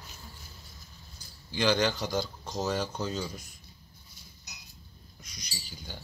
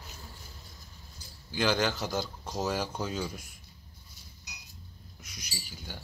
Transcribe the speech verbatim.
yarıya kadar kovaya koyuyoruz. Şu şekilde.